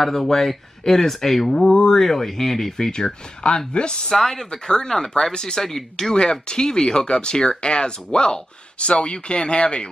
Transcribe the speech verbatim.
out of the way. It is a really handy feature. On this side of the curtain, on the privacy side, you do have T V hookups here as well. So you can have a